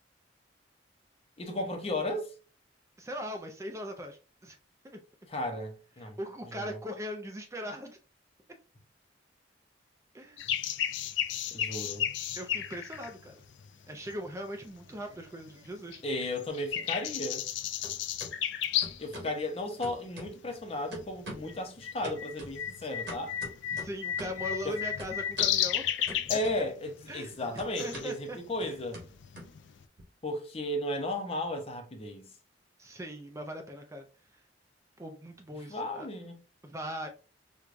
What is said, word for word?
E tu comprou que horas? Sei lá, umas seis horas atrás. Cara, O, não, o cara juro, correndo desesperado. juro. Eu fiquei impressionado, cara. É, chega realmente muito rápido as coisas. Jesus. Eu também ficaria. Eu ficaria não só muito impressionado, como muito assustado, pra ser bem sincero, tá? Sim, o cara mora lá na minha casa com caminhão. É, exatamente, esse tipo de coisa. Porque não é normal essa rapidez. Sim, mas vale a pena, cara. Pô, muito bom isso. Vale. Vai.